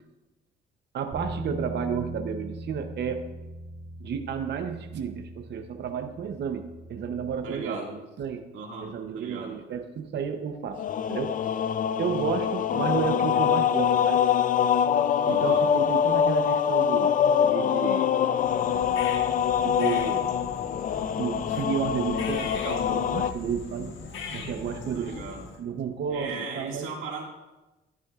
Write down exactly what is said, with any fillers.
A parte que eu trabalho hoje da biomedicina é de análises clínicas, ou seja, eu só trabalho com exame, exame laboratorial, sangue, uhum. exame de urina, de fezes, tudo isso aí eu faço, entendeu? Eu gosto, mas não é aquilo que eu mais gosto, né? Então, tipo, tem toda aquela questão de seguir ordem do tempo, eu gosto muito, sabe? Porque algumas coisas não concordam. É, isso é uma parada.